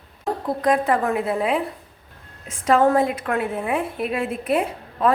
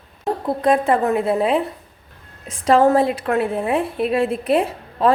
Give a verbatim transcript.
Cooker ತಗೊಂಡಿದ್ದೇನೆ, stove ಮೇಲೆ ಇಟ್ಕೊಂಡಿದ್ದೇನೆ. ಈಗ ಇದಕ್ಕೆ